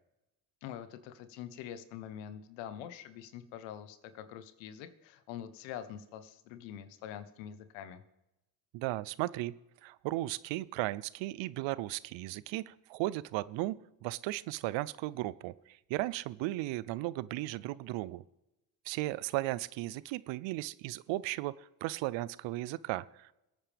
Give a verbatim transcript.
Ой, вот это, кстати, интересный момент. Да, можешь объяснить, пожалуйста, как русский язык, он вот связан с, ла- с другими славянскими языками? Да, смотри. Русский, украинский и белорусский языки входят в одну восточнославянскую группу и раньше были намного ближе друг к другу. Все славянские языки появились из общего прославянского языка,